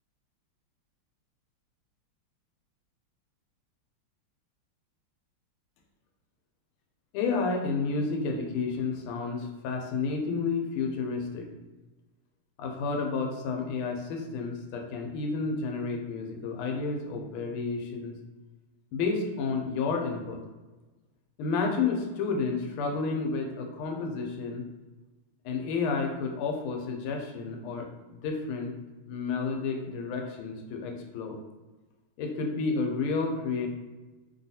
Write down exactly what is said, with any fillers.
A I in music education sounds fascinatingly futuristic. I've heard about some A I systems that can even generate musical ideas or variations based on your input. Imagine a student struggling with a composition, and A I could offer suggestion or different melodic directions to explore. It could be a real creative